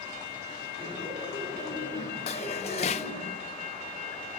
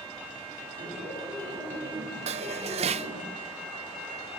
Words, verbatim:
(no speech)